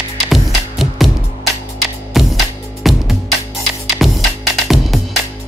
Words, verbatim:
(no speech)